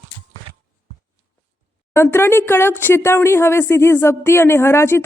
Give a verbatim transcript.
તંત્રની કડક ચેતવણી, હવે સીધી જપ્તી અને હરાજી